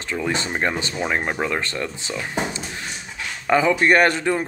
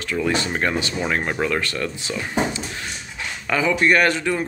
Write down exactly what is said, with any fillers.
to release them again this morning, my brother said. So I hope you guys are doing great.